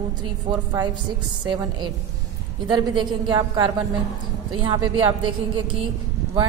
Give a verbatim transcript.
To three four five six seven eight. इधर भी देखेंगे आप कार्बन में, तो यहाँ पे भी आप देखेंगे कि वन